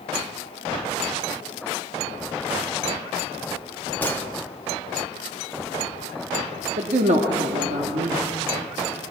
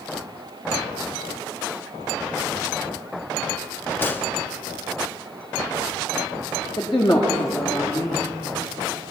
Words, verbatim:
Kecil loh.